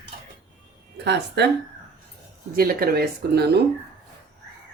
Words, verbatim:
కాస్త జీలకర్ర వేసుకున్నాను.